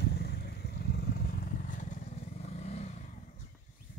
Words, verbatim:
(no speech)